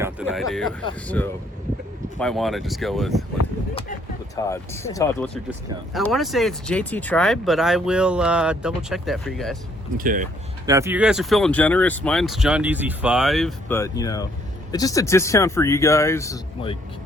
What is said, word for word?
out than I do, so might want to just go with, with, with Todd. Todd, what's your discount? I want to say it's J T Tribe, but I will uh, double check that for you guys. Okay. Now, if you guys are feeling generous, mine's John D Z five, but you know, it's just a discount for you guys. Like,